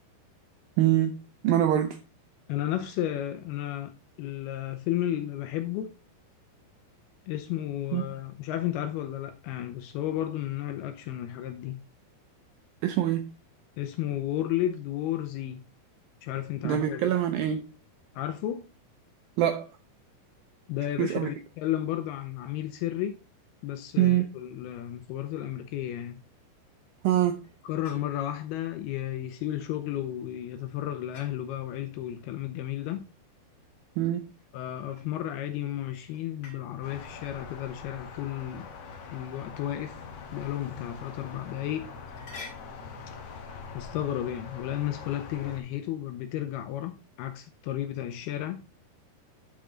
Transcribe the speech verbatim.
امم ما انا برضه. انا نفس انا الفيلم اللي بحبه اسمه، آه، مش عارف انت عارفه ولا لا يعني، بس هو برضو من نوع الاكشن والحاجات دي. اسمه ايه؟ اسمه وورلد وور زي. مش عارف انت ده عارفه ولا بيتكلم لا. عن ايه؟ عارفه. لا. ده يا مش باشا قبل كده. بيتكلم برضو عن عميل سري، بس آه، في امم المخابرات الامريكيه يعني. ها. قرر مرة واحدة ي- يسيب الشغل ويتفرغ لأهله بقى وعيلته والكلام الجميل ده. امم ففي مرة عادي هما ماشيين بالعربية في الشارع كده، الشارع طول الوقت واقف بقالهم بتاع تلات أربع دقايق. فاستغرب يعني، ولقى الناس كلها بتجري ناحيته بترجع ورا عكس الطريق بتاع الشارع.